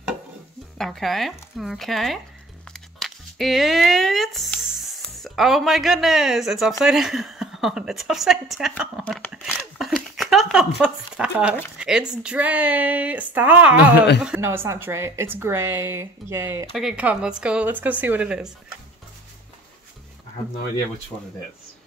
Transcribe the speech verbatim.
Okay, okay. It's, oh my goodness, it's upside down. It's upside down. Oh, stop. It's Dre. Stop. No, it's not Dre. It's Gray. Yay. Okay, come, let's go. Let's go see what it is. I have no idea which one it is.